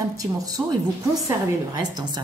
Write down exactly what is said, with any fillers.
un petit morceau et vous conservez le reste dans sa